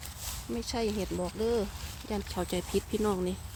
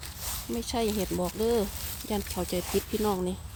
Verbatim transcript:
ไม่ใช่เห็ดบอกเด้อยันเข้าใจผิดพี่น้องนี่